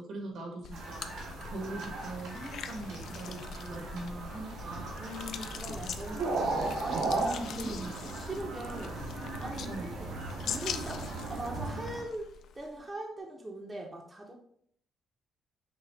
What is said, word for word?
그래서 나도 진짜 보고 싶고 한국사람도 그런 공부하니까 싫은 게 아니 진짜 맞아 할 때는 할 때는 좋은데 막 자동